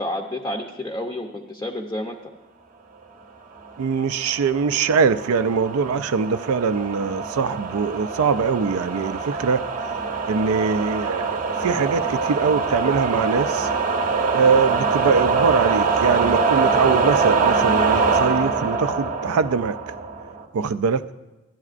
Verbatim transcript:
عديت عليه كتير قوي وكنت ثابت زي ما انت. مش مش عارف يعني موضوع العشم ده فعلا صعب صعب قوي. يعني الفكرة ان في حاجات كتير قوي بتعملها مع ناس آه، بتبقى اجبار عليك. يعني ما تكون متعود مثلا مثلا تصيف وتاخد حد معاك، واخد بالك؟